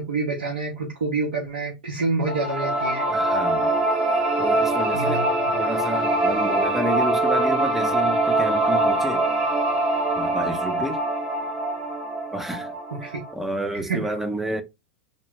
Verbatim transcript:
को भी बचाना है, खुद को भी वो करना है, फिसलन बहुत ज्यादा हो जाती है। और इस वजह से थोड़ा सा मन हो गया था, लेकिन उसके बाद ये हुआ जैसे हम अपने कैंप में पहुंचे बारिश रुक गई और उसके बाद हमने